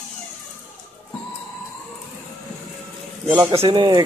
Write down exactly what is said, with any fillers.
Belok ke sini.